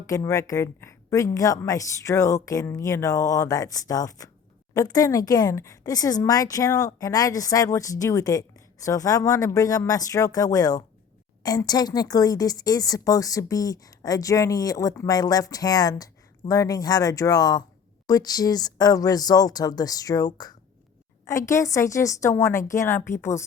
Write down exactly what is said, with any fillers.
record bringing up my stroke and, you know, all that stuff. But then again, this is my channel and I decide what to do with it. So if I want to bring up my stroke, I will. And technically, this is supposed to be a journey with my left hand, learning how to draw, which is a result of the stroke. I guess I just don't want to get on people's